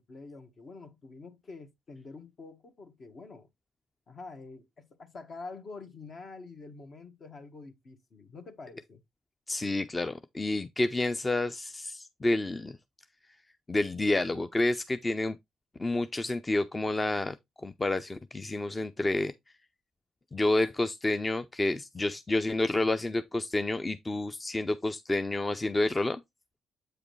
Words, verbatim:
play, aunque bueno, nos tuvimos que extender un poco porque bueno, ajá, eh, es- sacar algo original y del momento es algo difícil, ¿no te parece? Sí, claro. ¿Y qué piensas del, del diálogo? ¿Crees que tiene un- mucho sentido como la comparación que hicimos entre yo de costeño, que es yo, yo siendo Rolo haciendo de costeño y tú siendo costeño haciendo de Rolo?